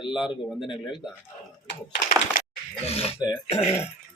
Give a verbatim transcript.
ಎಲ್ಲರಿಗೂ ವಂದನೆಗಳು ಹೇಳ್ತಾ ಮತ್ತೆ